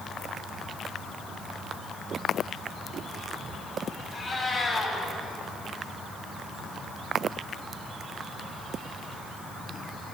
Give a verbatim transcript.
(no speech)